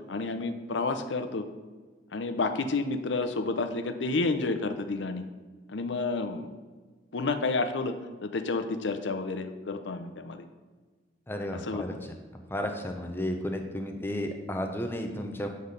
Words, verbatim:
आणि आम्ही प्रवास करतो आणि बाकीचे मित्र सोबत असले का तेही एन्जॉय करतात ती गाणी आणि मग पुन्हा काही आठवलं तर त्याच्यावरती चर्चा वगैरे करतो आम्ही त्यामध्ये. अरे वाह! असं होतं. फारच छान. फारच छान. म्हणजे एकूण एक तुम्ही ते अजूनही तुमच्या